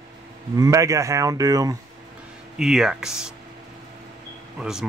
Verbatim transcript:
Mega Houndoom E X was my